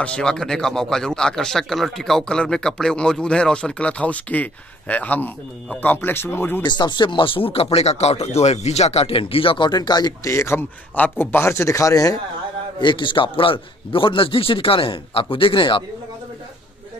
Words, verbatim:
और सेवा करने का मौका जरूर। आकर्षक कलर, टिकाऊ कलर में कपड़े मौजूद हैं। रोशन क्लॉथ हाउस के हम कॉम्प्लेक्स में मौजूद है। सबसे मशहूर कपड़े का कॉटन जो है वीजा कॉटन, गीजा कॉटन का एक, एक हम आपको बाहर से दिखा रहे हैं, एक इसका पूरा बहुत नजदीक से दिखा रहे हैं, आपको देख रहे हैं आप।